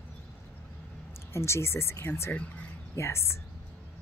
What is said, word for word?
And Jesus answered, "Yes,